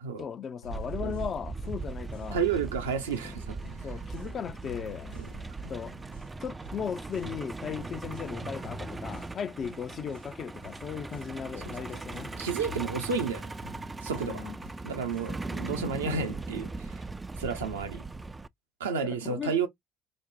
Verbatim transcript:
そうそうでもさ我々はそうじゃないから対応力が早すぎるからさそう気づかなくてとちょっともうすでに対戦車ミサイル撃たれた後とか帰っていくお尻を追っかけるとかそういう感じになるなりだしね気づいても遅いんだよ速度はだからもうどうせ間に合わないっていう辛さもありかなりその対応